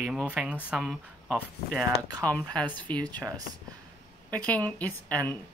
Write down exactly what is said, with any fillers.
removing some of their complex features, making it an